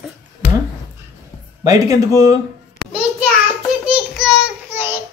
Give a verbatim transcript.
బయటికి ఎందుకు?